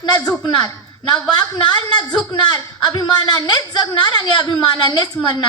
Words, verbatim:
ना झुकणार, ना वाकणार, ना झुकणार, अभिमानानेच जगणार आणि अभिमानानेच मरणार.